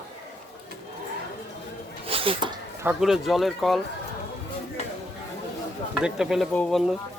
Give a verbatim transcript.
ঠাকুরের জলের কল দেখতে পেলে প্রভু বন্ধু।